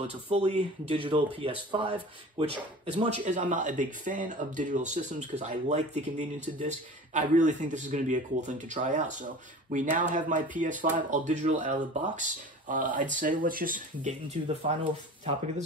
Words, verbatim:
It's a fully digital P S five, which as much as I'm not a big fan of digital systems because I like the convenience of disc, I really think this is going to be a cool thing to try out. So we now have my P S five all digital out of the box. Uh, I'd say let's just get into the final topic of this.